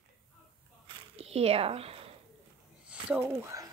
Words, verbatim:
Yeah. So